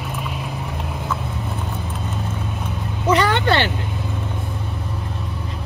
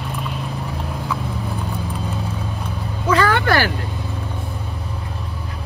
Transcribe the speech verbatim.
What happened?